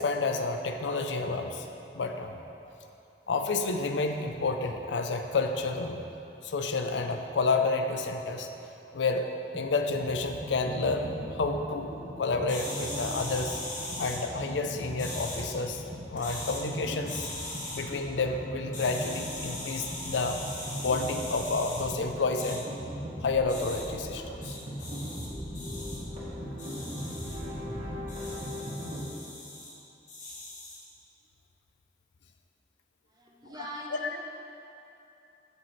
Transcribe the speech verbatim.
expand as our technology evolves, but office will remain important as a cultural, social, and collaborative centers where younger generation can learn how to collaborate with the others and higher senior officers. And communications between them will gradually increase the bonding of uh, those employees and higher authority systems.